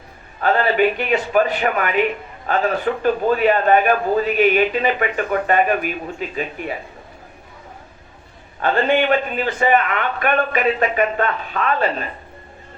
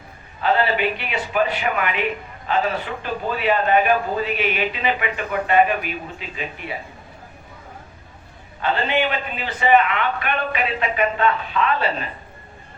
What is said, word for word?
ಅದನ್ನು ಬೆಂಕಿಗೆ ಸ್ಪರ್ಶ ಮಾಡಿ ಅದನ್ನು ಸುಟ್ಟು ಬೂದಿಯಾದಾಗ ಬೂದಿಗೆ ಏಟಿನ ಪೆಟ್ಟು ಕೊಟ್ಟಾಗ ವಿಭೂತಿ ಗಟ್ಟಿಯಾಗಿದೆ. ಅದನ್ನೇ ಇವತ್ತಿನ ದಿವಸ ಆಕಳು ಕರಿತಕ್ಕಂಥ ಹಾಲನ್ನು